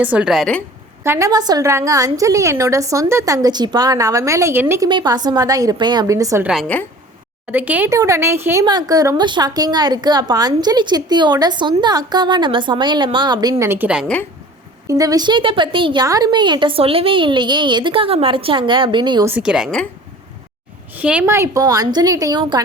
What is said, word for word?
சொல்கிறாரு. கண்ணம்மா சொல்கிறாங்க, அஞ்சலி என்னோட சொந்த தங்கச்சிப்பா, நான் அவன் மேலே என்றைக்குமே பாசமாக தான் இருப்பேன் அப்படின்னு சொல்கிறாங்க. அதை கேட்ட உடனே ஹேமாவுக்கு ரொம்ப ஷாக்கிங்காக இருக்குது. அப்போ அஞ்சலி சித்தியோட சொந்த அக்காவா நம்ம சமையலம்மா அப்படின்னு நினைக்கிறாங்க. இந்த விஷயத்தை பற்றி யாருமே என்கிட்ட சொல்லவே இல்லையே, எதுக்காக மறைச்சாங்க அப்படின்னு யோசிக்கிறாங்க. ஹேமா இப்போது அஞ்சலிட்டையும்